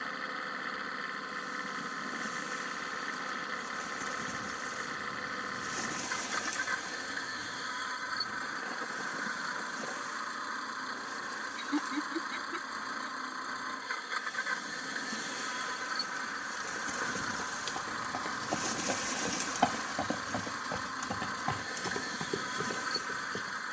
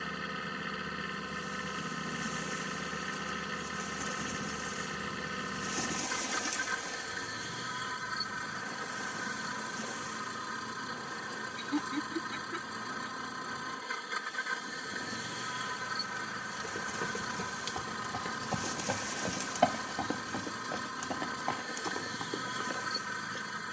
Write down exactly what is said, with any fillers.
(no speech)